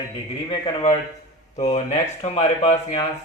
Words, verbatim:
Degree में convert. तो next हमारे पास यहाँ